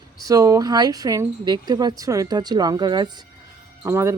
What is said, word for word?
So hi friend, দেখতে পাচ্ছ এটা হচ্ছে লঙ্কা গাছ। আমাদের